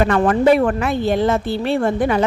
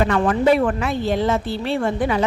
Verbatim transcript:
இப்போ நான் one by ஒன்னாக எல்லாத்தையுமே வந்து நல்லா